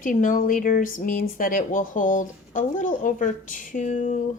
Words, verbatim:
fifty milliliters means that it will hold a little over two